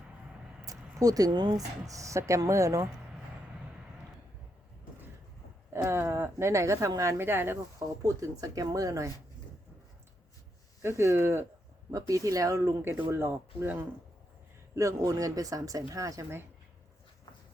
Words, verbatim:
พูดถึงสแกมเมอร์เนาะเอ่อไหนๆก็ทำงานไม่ได้แล้วก็ขอพูดถึงสแกมเมอร์หน่อยก็คือเมื่อปีที่แล้วลุงแกโดนหลอกเรื่องเรื่องโอนเงินไปสามแสนห้าใช่ไหม